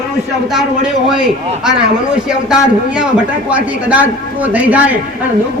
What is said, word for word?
મનુષ્ય અવતાર મળ્યો હોય અને આ મનુષ્ય અવતાર દુનિયામાં ભટકવાથી કદાચ થઈ જાય અને દુઃખ